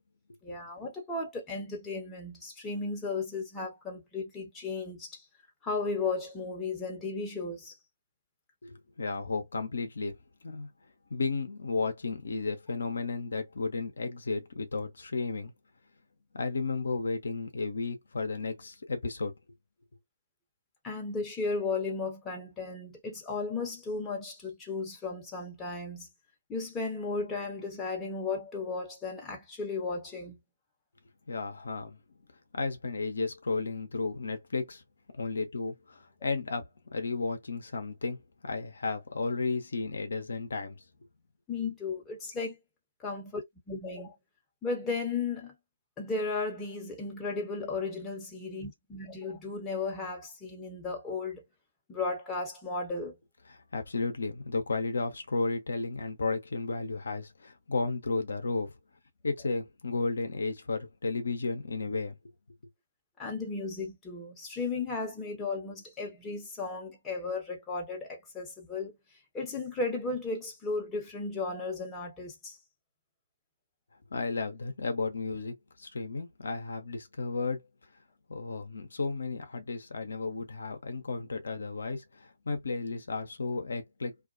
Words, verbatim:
Yeah, what about entertainment? Streaming services have completely changed how we watch movies and T V shows. Yeah, oh, completely. Uh, Bing watching is a phenomenon that wouldn't exist without streaming. I remember waiting a week for the next episode. And the sheer volume of content, it's almost too much to choose from sometimes. You spend more time deciding what to watch than actually watching. Yeah, huh. I spent ages scrolling through Netflix only to end up rewatching something I have already seen a dozen times. Me too. It's like comfort viewing. But then there are these incredible original series that you do never have seen in the old broadcast model. Absolutely. The quality of storytelling and production value has gone through the roof. It's a golden age for television in a way. And the music too. Streaming has made almost every song ever recorded accessible. It's incredible to explore different genres and artists. I love that about music streaming. I have discovered um, so many artists I never would have encountered otherwise. My playlists are so eclectic.